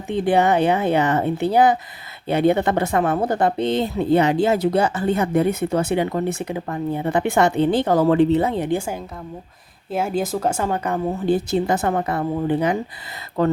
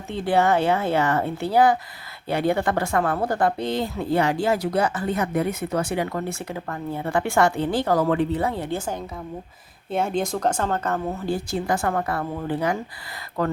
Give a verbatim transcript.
tidak ya, ya intinya ya dia tetap bersamamu, tetapi ya dia juga lihat dari situasi dan kondisi ke depannya. Tetapi saat ini kalau mau dibilang ya dia sayang kamu, ya dia suka sama kamu, dia cinta sama kamu dengan kondisi